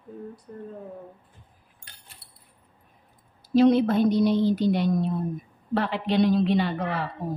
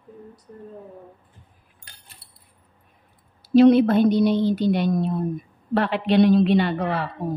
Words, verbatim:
Yung iba hindi naiintindihan yun. Bakit ganun yung ginagawa ko?